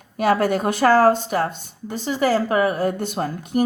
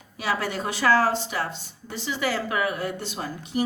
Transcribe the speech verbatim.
यहाँ पे देखो Shah of staffs, this is the emperor, this one king